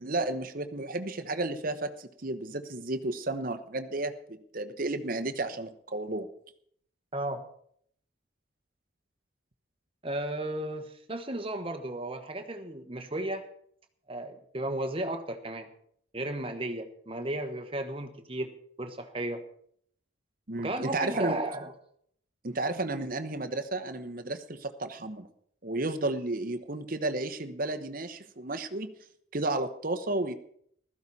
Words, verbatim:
لا المشويات ما بحبش الحاجة اللي فيها فاتس كتير، بالذات الزيت والسمنة والحاجات ديت بت... بتقلب معدتي عشان القولون. اه. أه نفس النظام برضو، هو الحاجات المشوية أه بتبقى مغذية أكتر كمان، غير المقلية. المقلية بيبقى فيها دهون كتير غير صحية. مم. وكمان انت برضو عارف انا ك... انت عارف انا من انهي مدرسة؟ انا من مدرسة الفتة الحمراء، ويفضل يكون كده العيش البلدي ناشف ومشوي كده على الطاسة،